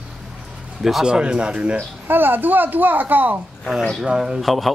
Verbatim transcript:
ဒီဆိုရနာတူနဲ့ဟဲ့လား तू က तू ကအကောင်ဟဲ့လား तू ဟော